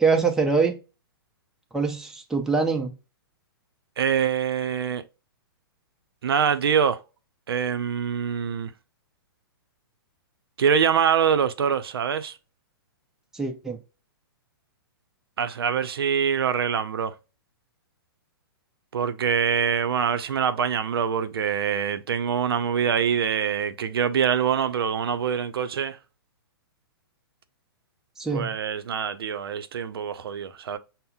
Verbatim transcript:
¿Qué vas a hacer hoy? ¿Cuál es tu planning? Eh, nada, tío. Em, quiero llamar a lo de los toros, ¿sabes? Sí, A, a ver si lo arreglan, bro. Porque, bueno, a ver si me la apañan, bro. Porque tengo una movida ahí de que quiero pillar el bono, pero como no puedo ir en coche, sí. pues nada, tío. Estoy un poco jodido, ¿sabes?